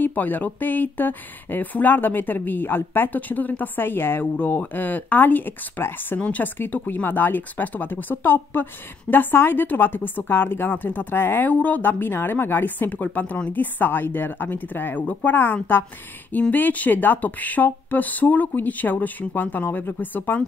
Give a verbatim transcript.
poi da Rotate, eh, foulard da mettervi al petto centotrentasei euro, eh, AliExpress, non c'è scritto qui ma da AliExpress trovate questo top, da Cider trovate questo cardigan a trentatré euro, da abbinare magari sempre col pantalone di Cider a ventitré euro e quaranta, invece da Topshop solo quindici euro e cinquantanove per questo pantalone